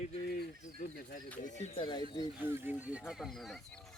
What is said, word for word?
এই যে দুধ দেখাই দিই সিলটা এই যে যে যে খাতার নাড়া